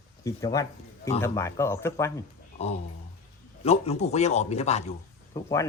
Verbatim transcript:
กิจวัตรบิณฑบาตก็ออกทุกวันอ๋อแล้วหลวงปู่ก็ยังออกบิณฑบาตอยู่ทุกวัน